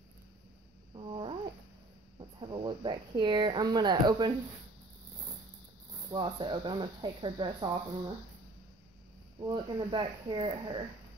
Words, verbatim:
Alright, let's have a look back here. I'm going to open, well I say open, I'm going to take her dress off and I'm going to look in the back here at her